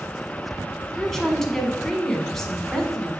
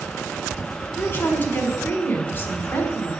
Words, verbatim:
You're trying to get a premium for some Bentley.